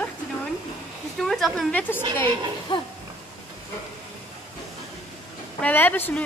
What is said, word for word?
te doen. Dus doen we het op een witte streep. Maar we hebben ze nu